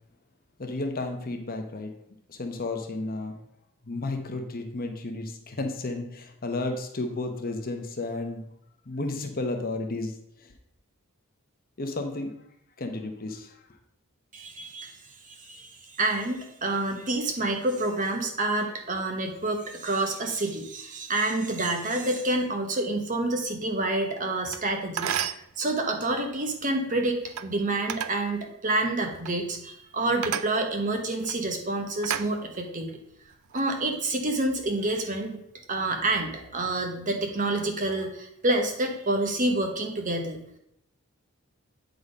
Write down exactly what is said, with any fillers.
Real-time feedback, right? Sensors in uh, micro treatment units can send alerts to both residents and municipal authorities. If something, continue, please. And uh, these micro programs are uh, networked across a city, and the data that can also inform the citywide uh, strategy. So the authorities can predict demand and plan the upgrades or deploy emergency responses more effectively. Uh, it's citizens' engagement uh, and uh, the technological plus that policy working together.